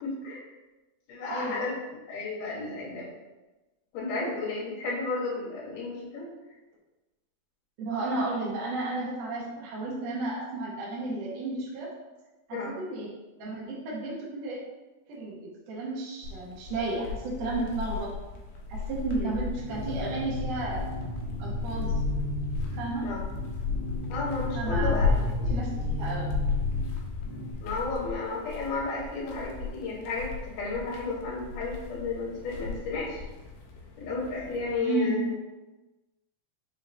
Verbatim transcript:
لا ايوه. عارف. ايه بقى الأجنبي؟ كنت عايزة تقولي ايه؟ بتحبي برضو ال- الإنجليش وكده؟ ما هو انا هقول لك بقى، انا انا جت عليا فتره حاولت ان انا اسمع الاغاني ال- الانجليش وكده. اه. حسيت ان لما جيت ترجمته كده لقيت ال- الكلام مش مش لايق، حسيت الكلام متلخبط. حسيت ان كمان مش كان في اغاني فيها الفاظ، فاهمه؟ اه. اه ما مش كله فما بقى. كنتش ماسكه فيها قوي. ما هو ما ما في انواع بقى كتير وحاجات كتير، يعني في حاجات كلماتها حلوه فعلا، في حاجات كل ما تسمع- ما تسمعش في الاول وفي الاخر يعني. امم